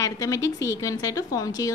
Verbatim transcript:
Arithmetic sequence ആയിട്ട് form ചെയ്യുന്നു.